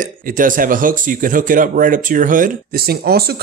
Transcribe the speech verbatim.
It does have a hook, so you can hook it up right up to your hood. This thing also